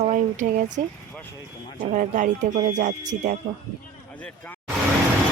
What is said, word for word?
সবাই উঠে গেছে, এবার গাড়িতে করে যাচ্ছি। দেখো